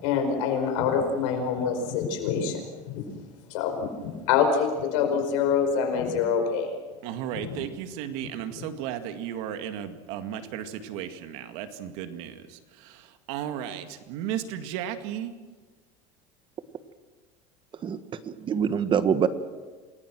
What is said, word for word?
and I am out of my homeless situation. So I'll take the double zeros on my zero pay. All right, thank you, Cindy, and I'm so glad that you are in a, a much better situation now. That's some good news. All right, Mister Jackie. Give me them double back.